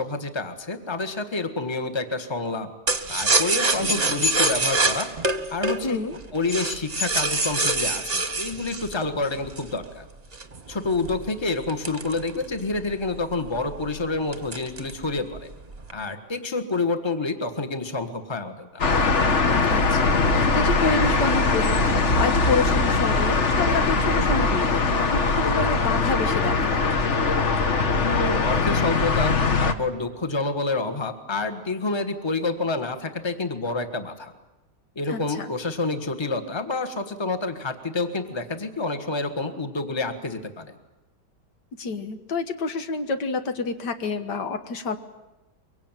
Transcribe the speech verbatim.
সভা যেটা আছে তাদের সাথে এরকম নিয়মিত একটা সংলাপ, আর পরিবেশ বান্ধব প্রযুক্তি ব্যবহার করা, আর হচ্ছে পরিবেশ শিক্ষা কার্যক্রম যে আছে এইগুলি একটু চালু করাটা কিন্তু খুব দরকার। ছোট উদ্যোগ থেকে এরকম শুরু করলে দেখবে যে ধীরে ধীরে কিন্তু তখন বড় পরিসরের মতো জিনিসগুলি ছড়িয়ে পড়ে, আর টেকসই পরিবর্তনগুলি তখনই কিন্তু সম্ভব হয় আমাদের দ্বারা। অর্থের স্বল্পতা, তারপর দক্ষ জনবলের অভাব আর দীর্ঘমেয়াদী পরিকল্পনা না থাকাটাই কিন্তু বড় একটা বাধা। এরকম আচ্ছা। প্রশাসনিক জটিলতা বা সচেতনতার ঘাটতিতেও কিন্তু দেখা যায় কি অনেক সময় এরকম উদ্যোগগুলি আটকে যেতে পারে। জি। তো এই যে প্রশাসনিক জটিলতা যদি থাকে বা অর্থের স্বল্প